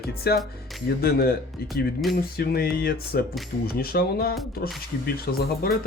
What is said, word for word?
Ця єдине, які відмінності в неї є, це потужніша вона, трошечки більша за габарити.